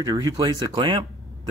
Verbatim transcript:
to replace a clamp.